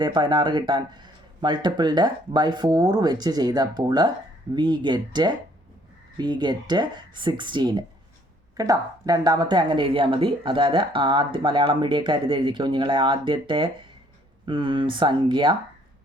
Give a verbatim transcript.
പതിനാറ് കിട്ടാൻ മൾട്ടിപ്പിൾഡ് by four വെച്ച് ചെയ്തപ്പോൾ we get we get sixteen കേട്ടോ. രണ്ടാമത്തെ അങ്ങനെ എഴുതിയാൽ മതി. അതായത് ആദ്യ മലയാളം മീഡിയക്കാർ ഇത് എഴുതിക്കോ. നിങ്ങളെ ആദ്യത്തെ സംഖ്യ